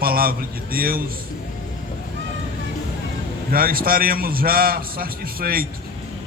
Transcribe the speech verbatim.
palavra de Deus, já estaremos já satisfeitos